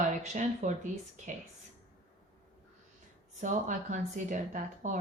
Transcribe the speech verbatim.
direction for this case. So I consider that R